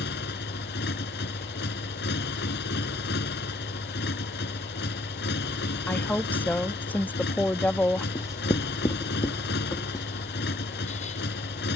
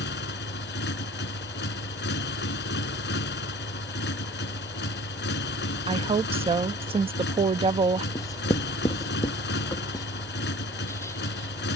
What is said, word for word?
I hope so, since the poor devil